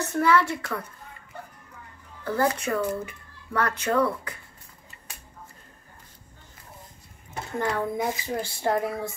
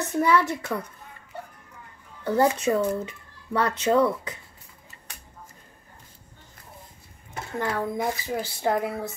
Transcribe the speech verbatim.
That's Magikarp. Electrode. Machoke. Now, next we're starting with